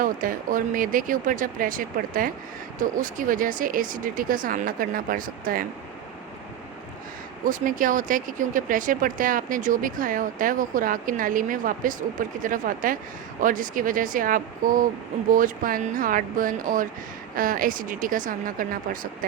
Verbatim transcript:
होता है और मैदे के ऊपर जब प्रेशर पड़ता है तो उसकी वजह से एसिडिटी का सामना करना पड़ सकता है। उसमें क्या होता है कि क्योंकि प्रेशर पड़ता है, आपने जो भी खाया होता है वो खुराक की नाली में वापस ऊपर की तरफ आता है और जिसकी वजह से आपको बोझपन, हार्ट बर्न और एसिडिटी का सामना करना पड़ सकता है।